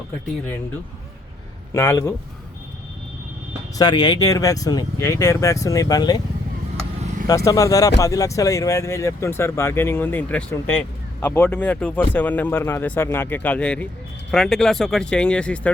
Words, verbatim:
ఒకటి రెండు నాలుగు సార్ ఎయిట్ ఎయిర్ బ్యాగ్స్ ఉన్నాయి ఎయిట్ ఎయిర్ బ్యాగ్స్ ఉన్నాయి బండ్లే. కస్టమర్ ధర పది లక్షల ఇరవై ఐదు వేలు చెప్తుంది సార్. బార్గెనింగ్ ఉంది. ఇంట్రెస్ట్ ఉంటే ఆ బోర్డు మీద టూ ఫోర్ సెవెన్ నెంబర్ నాదే సార్, నాకే కాల్ చేయరి. ఫ్రంట్ గ్లాస్ ఒకటి చేంజ్ చేసి ఇస్తాడు.